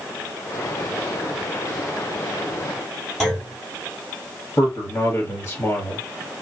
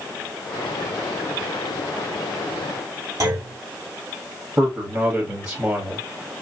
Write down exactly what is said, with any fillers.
Parker nodded and smiled.